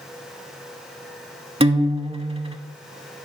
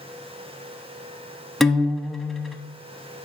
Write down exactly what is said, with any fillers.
(no speech)